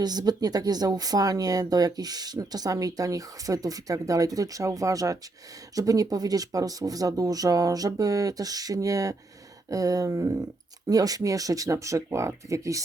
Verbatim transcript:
zbytnie takie zaufanie do jakichś no, czasami tanich chwytów i tak dalej. Tutaj trzeba uważać, żeby nie powiedzieć paru słów za dużo, żeby też się nie, um, nie ośmieszyć na przykład w jakiejś